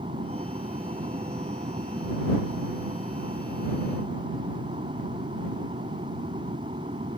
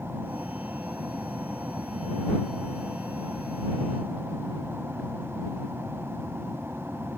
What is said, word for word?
(no speech)